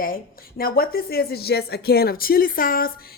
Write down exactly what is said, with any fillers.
Now what this is is just a can of chili sauce.